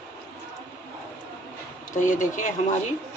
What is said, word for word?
तो ये देखिए हमारी